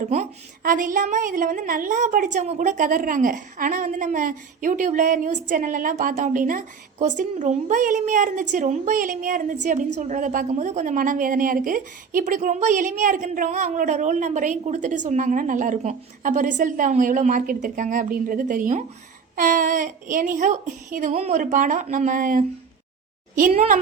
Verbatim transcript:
இருக்கும். அது இல்லாமல் இதில் வந்து நல்லா படித்தவங்க கூட கதறாங்க. ஆனால் வந்து நம்ம யூடியூப்பில் நியூஸ் சேனலெல்லாம் பார்த்தோம் அப்படின்னா கொஸ்டின் ரொம்ப எளிமையாக இருந்துச்சு ரொம்ப எளிமையாக இருந்துச்சு அப்படின்னு சொல்கிறத பார்க்கும்போது கொஞ்சம் மனவேதனையாக இருக்குது. இப்படி ரொம்ப எளிமையாக இருக்குன்றவங்க அவங்களோட ரோல் நம்பரையும் கொடுத்துட்டு சொன்னாங்கன்னா நல்லாயிருக்கும். அப்போ ரிசல்ட்டில் அவங்க எவ்வளோ மார்க் எடுத்திருக்காங்க அப்படின்றது தெரியும். எனிஹவ் இதுவும் ஒரு பாடம். நம்ம இன்னும் நம்ம